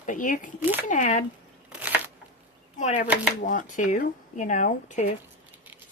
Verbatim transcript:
But you, you can add whatever you want to, you know, to